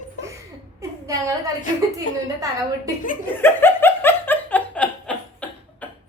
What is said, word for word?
ഞങ്ങള് കളിക്കുന്ന ചിന്നുവിന്റെ തല പൊട്ടി.